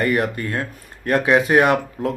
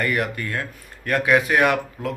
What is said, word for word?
आती हैं या कैसे आप लोग